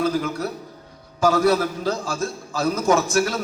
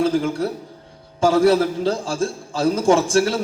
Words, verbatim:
നിങ്ങൾക്ക് പറഞ്ഞു തന്നിട്ടുണ്ട്. അത് അതിന്ന് കുറച്ചെങ്കിലും